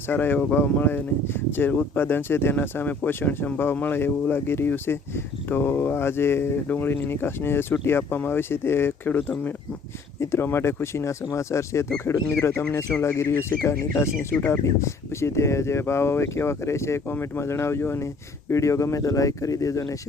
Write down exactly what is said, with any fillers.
સારા એવો ભાવ મળે અને જે ઉત્પાદન છે તેના સામે પોષણક્ષમ ભાવ મળે એવું લાગી રહ્યું છે. તો આ જે ડુંગળીની નિકાસની જે છૂટી આપવામાં આવી છે તે ખેડૂતો મિત્રો માટે ખુશીના સમાચાર છે. તો ખેડૂત મિત્રો, તમને શું લાગી રહ્યું છે કે આ નિકાસની છૂટ આપી પછી તે જે ભાવ હવે કેવા કરે છે કોમેન્ટમાં જણાવજો અને વિડીયો ગમે તો લાઈક કરી દેજો અને